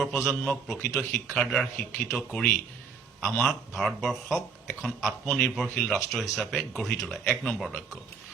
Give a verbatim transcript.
প্ৰজন্মক প্ৰকৃত শিক্ষাৰ দ্বাৰা শিক্ষিত কৰি আমাক ভাৰতবৰ্ষক এখন আত্মনিৰ্ভৰশীল ৰাষ্ট্ৰ হিচাপে গঢ়ি তোলা এক নম্বৰ লক্ষ্য।